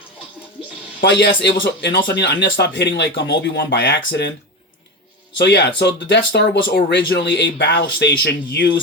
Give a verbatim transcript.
But yes, it was, and also I need to stop hitting like um, Obi-Wan by accident. So yeah, so the Death Star was originally a battle station used